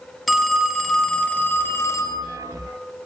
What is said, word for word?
(no speech)